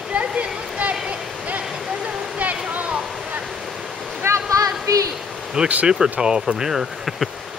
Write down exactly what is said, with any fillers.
Das it doesn't look that tall. It's about five feet. It looks super tall from here.